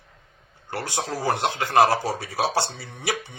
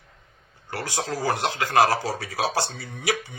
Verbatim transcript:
loolu soxla woon sax def naa rapport bi ñu ko wax parce que ñun ñëpp